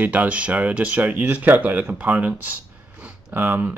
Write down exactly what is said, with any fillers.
it does show. It just show you just calculate the components um,